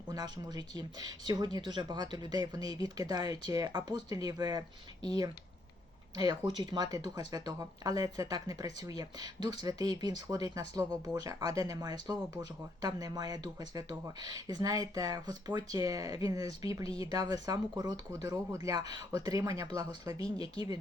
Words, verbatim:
у нашому житті. Сьогодні дуже багато людей, вони відкидають апостолів і хочуть мати Духа Святого. Але це так не працює. Дух Святий, він сходить на Слово Боже, а де немає Слова Божого, там немає Духа Святого. І знаєте, Господь, він з Біблії дав саму коротку дорогу для отримання благословінь, які він